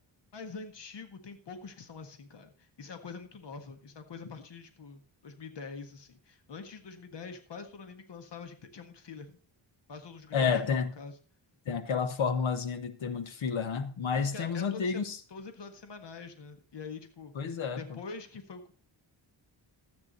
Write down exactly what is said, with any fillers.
Mas antigo tem poucos que são assim, cara. Isso é uma coisa muito nova. Isso é uma coisa a partir de, tipo, dois mil e dez, assim. Antes de dois mil e dez, quase todo anime que lançava tinha muito filler. Quase todos os É, grandes, no tem, caso. tem aquela formulazinha de ter muito filler, né? Mas Porque tem os eram todos, antigos. todos episódios semanais, né? E aí, tipo, Pois é, pô. depois que foi